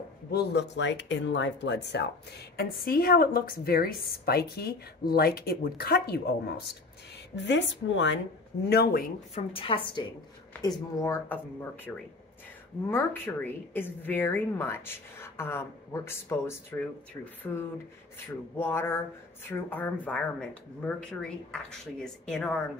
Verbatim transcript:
will look like in live blood cell. And see how it looks very spiky, like it would cut you almost. This one, knowing from testing, is more of mercury. Mercury is very much, um, we're exposed through, through food, through water, through our environment. Mercury actually is in our environment.